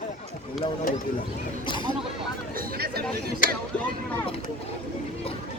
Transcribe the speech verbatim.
ಎಲ್ಲ ಗೊತ್ತಿಲ್ಲ.